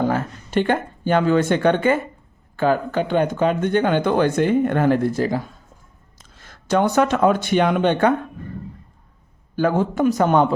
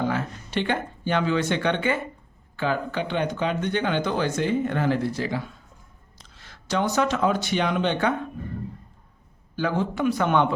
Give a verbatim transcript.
है, ठीक है। यहाँ भी वैसे करके काट कट रहा है तो काट दीजिएगा, नहीं तो वैसे ही रहने दीजिएगा। चौंसठ और छियानवे का लघुत्तम समापन